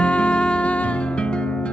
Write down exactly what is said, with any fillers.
(no speech)